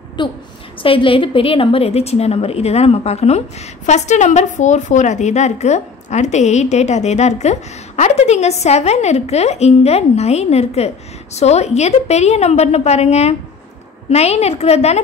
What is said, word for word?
Two. So இதில் எது பெரிய நம்பர் எது சின்ன நம்பர் இதுதான் நம்ம பார்க்கணும். ஃபஸ்ட்டு நம்பர் ஃபோர் ஃபோர் அதே தான் இருக்குது, அடுத்து எயிட் எயிட் அதே தான் இருக்குது, அடுத்தது இங்கே செவன் இருக்குது, இங்கே நைன் இருக்குது. ஸோ எது பெரிய நம்பர்னு பாருங்கள், நைன் இருக்கிறது தானே